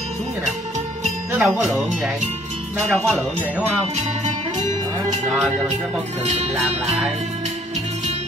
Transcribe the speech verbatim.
xuống vậy nè, nó đâu có lượng vậy, nó đâu có lượng vậy đúng không? Đó. Rồi giờ mình sẽ bông thử làm lại.